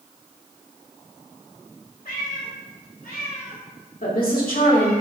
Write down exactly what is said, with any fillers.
But Missus Charlie